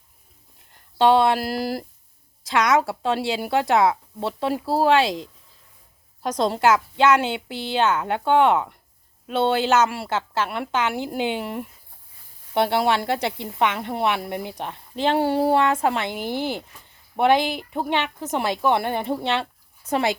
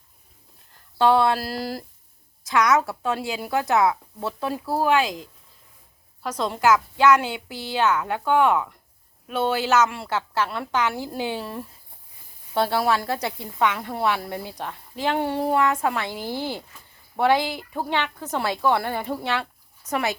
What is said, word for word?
ตอนเช้ากับตอนเย็นก็จะบดต้นกล้วยผสมกับหญ้าเนเปียแล้วก็โรยลำกับกากน้ำตาลนิดนึงตอนกลางวันก็จะกินฟางทั้งวันแบบนี้จ้ะเลี้ยงงัวสมัยนี้บ่ได้ทุกยักษ์คือสมัยก่อนนะจ๊ะทุกยักษ์สมัย